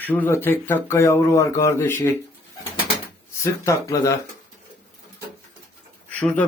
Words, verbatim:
Şurada tek takka yavru var kardeşi. Sık taklada. Şurada